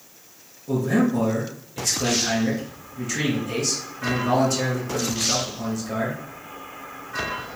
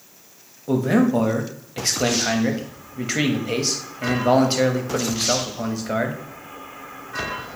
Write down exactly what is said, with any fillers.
"O grandfather!" exclaimed Heinrich, retreating a pace, and involuntarily putting himself upon his guard.